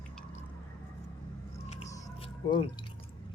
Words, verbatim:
Spoon.